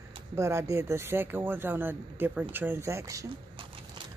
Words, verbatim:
But I did the second ones on a different transaction.